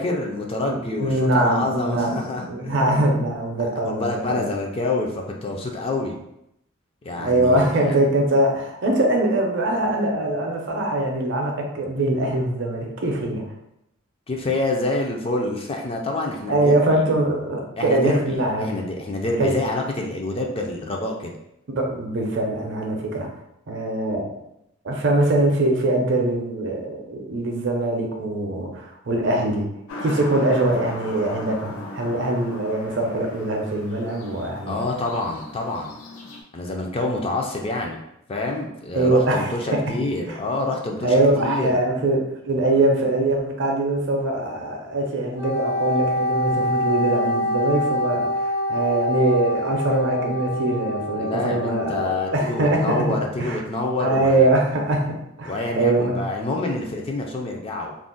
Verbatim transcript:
فاكر المترجي والشوط نعم العظمه. نعم نعم نعم خد بالك بقى، انا بالطبع. زملكاوي فكنت مبسوط قوي ايوه يعني. كنت كنت انت أنا على على على صراحه يعني العلاقه بين الاهلي والزمالك كيف هي؟ كيف هي زي الفل. احنا طبعا احنا ايوه ديربي. فانتم احنا كديربي ديربي احنا نعم. دي احنا ديربي زي كد- علاقه ال- الوداد بالرجاء كده. ب- بالفعل انا على فكره آه، فمثلا في في الدوري للزمالك و- والأهلي كيف تكون الأجواء يعني عندكم؟ هل هل يعني صار لكم ذهاب في الملعب اه ويعني طبعا طبعا. انا زملكاوي متعصب يعني فاهم. آه، أيوه رحت متوشة كتير، اه رحت متوشة أيوه كتير. أنا في, في الأيام في الأيام القادمة سوف آتي عندك وأقول لك عندما تفوز الوداد على الزمالك سوف آه، يعني أنشر معك النتيجة يا صديقي لا يا سوف ابني انت تيجي وتنور، تيجي وتنور و... أيوه وايا يكن أيوه بقى، المهم ان الفرقتين نفسهم يرجعوا.